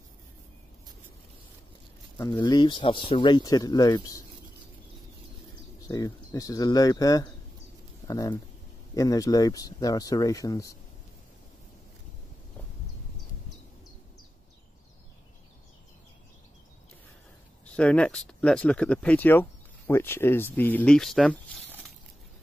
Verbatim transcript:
And the leaves have serrated lobes. So this is a lobe here, and then in those lobes there are serrations. So next let's look at the petiole, which is the leaf stem.